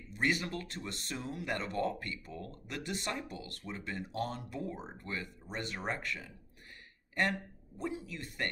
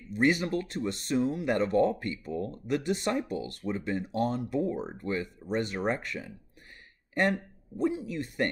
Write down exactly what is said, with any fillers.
reasonable to assume that of all people, the disciples would have been on board with resurrection. And wouldn't you think